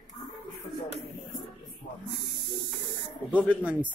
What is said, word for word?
Удобно, не